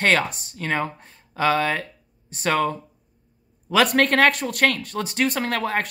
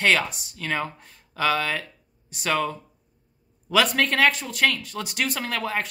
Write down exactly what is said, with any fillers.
chaos, you know? Uh, so let's make an actual change. Let's do something that will actually